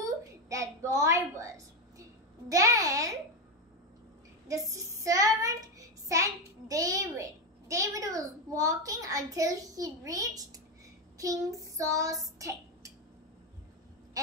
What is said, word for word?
that boy was. Then the servant sent David. David was walking until he reached King Saul's tent.